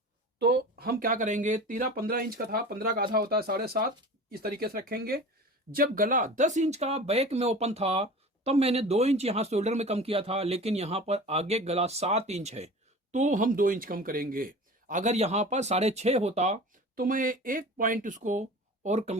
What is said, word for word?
तो हम क्या करेंगे, तीरा पंद्रह इंच का था, पंद्रह का आधा होता है साढ़े सात, इस तरीके से रखेंगे। जब गला दस इंच का बैक में ओपन था तब मैंने दो इंच यहाँ शोल्डर में कम किया था, लेकिन यहाँ पर आगे गला सात इंच है तो हम दो इंच कम करेंगे। अगर यहाँ पर साढ़े छः होता तो मैं एक पॉइंट उसको और कम